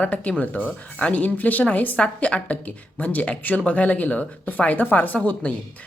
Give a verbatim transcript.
टक्के मिळतं आणि इन्फ्लेशन आहे सात ते आठ टक्के. म्हणजे ॲक्च्युअल बघायला गेलं तर फायदा फारसा होत नाही.